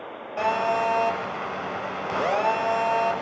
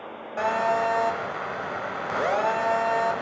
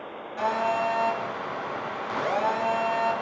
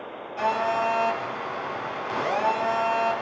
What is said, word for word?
(no speech)